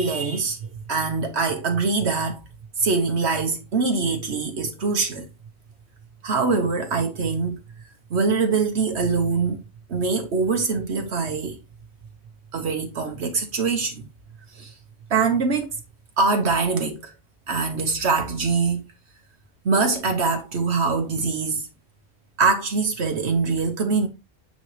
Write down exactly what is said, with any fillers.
lens, and I agree that saving lives immediately is crucial. However, I think vulnerability alone may oversimplify a very complex situation. Pandemics are dynamic, and the strategy must adapt to how disease actually spread in real communities.